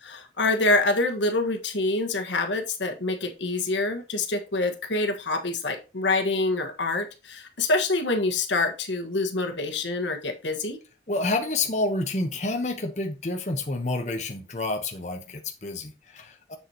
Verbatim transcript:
Are there other little routines or habits that make it easier to stick with creative hobbies like writing or art, especially when you start to lose motivation or get busy? Well, having a small routine can make a big difference when motivation drops or life gets busy. Uh,